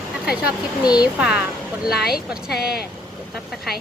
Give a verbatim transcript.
ถ้าใครชอบคลิปนี้ฝากกดไลค์กดแชร์กดซับสไครบ์